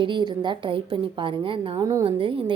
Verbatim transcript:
செடி இருந்தால் ட்ரை பண்ணி பாருங்கள். நானும் வந்து இந்த